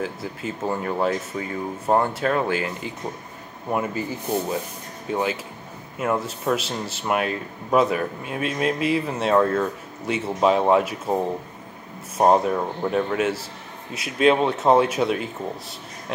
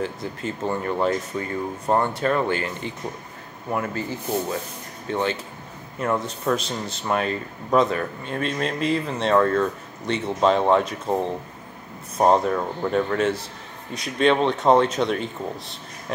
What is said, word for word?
the people in your life who you voluntarily and equal want to be equal with. Be like, you know, this person's my brother. Maybe, maybe even they are your legal biological father or whatever it is. You should be able to call each other equals.